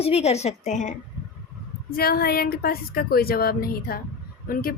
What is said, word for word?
भी कर सकते हैं। जिया हायांग के पास इसका कोई जवाब नहीं था। उनके